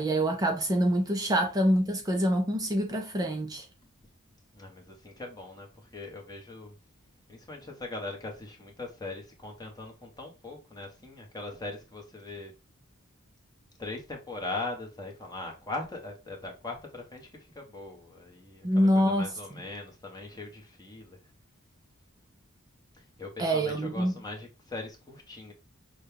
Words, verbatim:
E aí eu acabo sendo muito chata, muitas coisas eu não consigo ir pra frente. Não, mas assim que é bom, né? Porque eu vejo, principalmente essa galera que assiste muita série se contentando com tão pouco, né? Assim, aquelas séries que você vê três temporadas, aí fala, ah, a quarta, é é da quarta pra frente que fica boa. Aí aquela coisa mais ou Nossa, menos, também cheio de filler. Eu é, eu pessoalmente eu gosto não. mais de séries curtinhas,